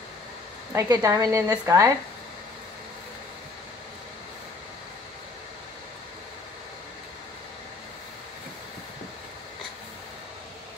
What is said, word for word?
Like a diamond in the sky.